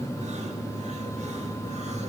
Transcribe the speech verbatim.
(no speech)